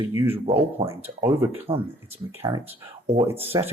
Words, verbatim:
use role-playing to overcome its mechanics or its setting.